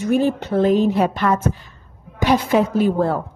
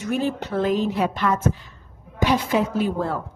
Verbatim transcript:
really playing her part perfectly well.